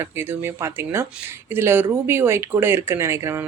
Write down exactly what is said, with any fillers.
இருக்குது. இதுவுமே பார்த்திங்கன்னா இதில் ரூபி ஒயிட் கூட இருக்குதுன்னு நினைக்கிறேன் மேம்.